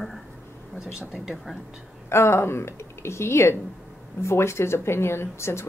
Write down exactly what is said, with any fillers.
was there something different? Um, he had voiced his opinion since we